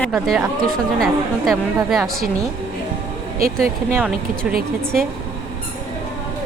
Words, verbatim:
আমাদের আত্মীয় স্বজন এখনও তেমনভাবে আসেনি। এই তো এখানে অনেক কিছু রেখেছে।